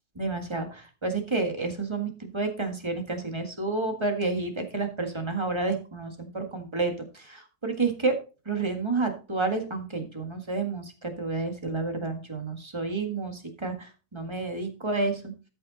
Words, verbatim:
Demasiado. Lo que pasa es que esos son mis tipos de canciones, canciones súper viejitas que las personas ahora desconocen por completo. Porque es que los ritmos actuales, aunque yo no sé de música, te voy a decir la verdad, yo no soy música, no me dedico a eso,